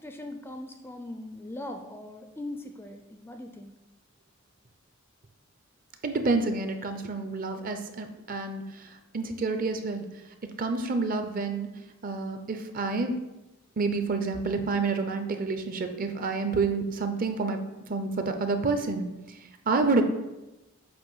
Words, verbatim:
Frustration comes from love or insecurity. What do you think? It depends again. It comes from love as and insecurity as well. It comes from love when uh, if I maybe for example if I'm in a romantic relationship, if I am doing something for my from for the other person, I would